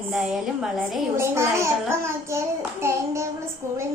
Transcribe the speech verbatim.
എന്തായാലും വളരെ യൂസ്ഫുൾ ആയിട്ടുള്ള